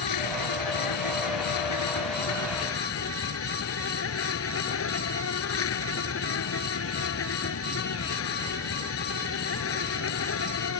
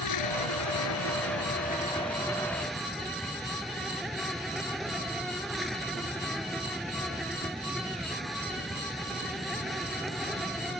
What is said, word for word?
(no speech)